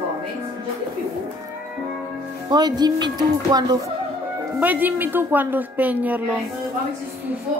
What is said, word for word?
Poi dimmi tu quando... Poi dimmi tu quando spegnerlo.